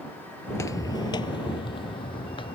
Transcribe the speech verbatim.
(no speech)